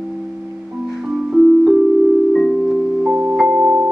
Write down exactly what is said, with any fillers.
(no speech)